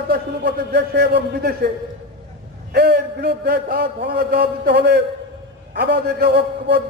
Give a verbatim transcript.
শুরু করছে দেশে এবং বিদেশে। এর বিরুদ্ধে তার ধরনের জবাব দিতে হলে আমাদেরকে ঐক্যবদ্ধ